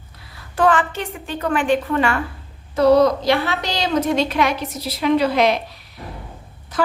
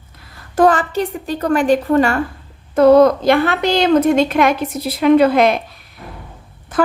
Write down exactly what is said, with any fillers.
तो आपकी स्थिति को मैं देखूँ ना तो यहाँ पे मुझे दिख रहा है कि सिचुएशन जो है